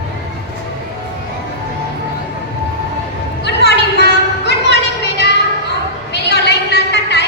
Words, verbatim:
Good morning, ma'am. Good morning, beta. मेरी online class का time